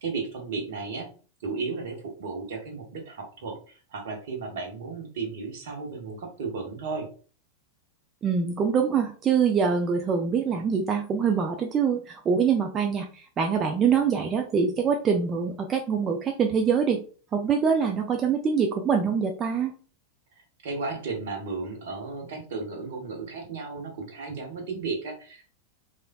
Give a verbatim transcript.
Cái việc phân biệt này á, chủ yếu là để phục vụ cho cái mục đích học thuật hoặc là khi mà bạn muốn tìm hiểu sâu về nguồn gốc từ vựng thôi. Ừm, cũng đúng ha, chứ giờ người thường biết làm gì ta, cũng hơi mệt đó chứ. Ủa, nhưng mà khoan nha, bạn ơi bạn, nếu nói vậy đó thì cái quá trình mượn ở các ngôn ngữ khác trên thế giới đi, không biết á là nó có giống cái tiếng Việt của mình không vậy ta? Cái quá trình mà mượn ở các từ ngữ ngôn ngữ khác nhau nó cũng khá giống với tiếng Việt á,